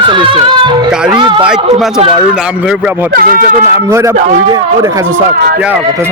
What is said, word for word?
চলিছে গাড়ী বাইক কিমান চাব আৰু নামঘৰৰ পৰা ভৰ্তি কৰিছে তো নামঘৰ এতিয়া পৰিৱেশ আকৌ দেখাইছো চাওক এতিয়া